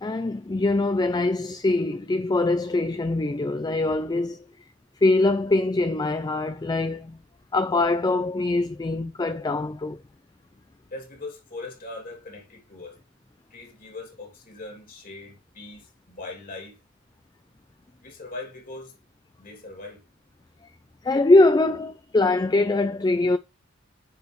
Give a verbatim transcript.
And you know, when I see deforestation videos, I always feel a pinch in my heart, like a part of me is being cut down too. That's because forests are the connected to us. Trees give us oxygen, shade, peace, wildlife. We survive because they survive. Have you ever planted a tree?